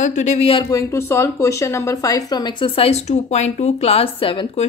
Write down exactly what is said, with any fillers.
Today we are going to solve question number five from exercise two point two class seven.